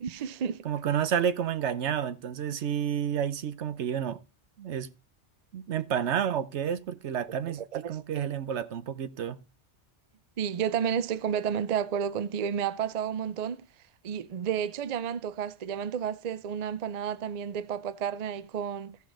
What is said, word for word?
Como que uno sale como engañado, entonces sí, ahí sí como que yo no, ¿es empanado o qué es? Porque la carne sí como que se le embolató un poquito. Sí, yo también estoy completamente de acuerdo contigo y me ha pasado un montón. Y de hecho ya me antojaste, ya me antojaste es una empanada también de papa carne ahí con